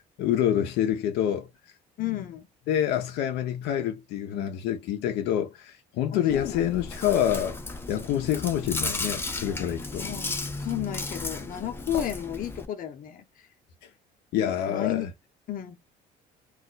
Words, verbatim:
うろうろしてるけど、うん。で、飛鳥山に帰るっていうふうな話を聞いたけど、本当あ、に野生のそうなんだ。鹿は夜行性かもしれないね。それから行くと。あ、わかんないけど、奈良公園もいいとこだよね。いや周りに、ー、うん。